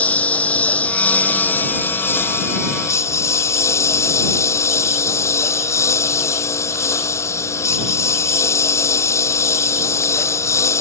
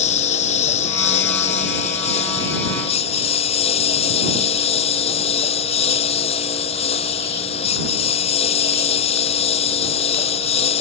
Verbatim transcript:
(no speech)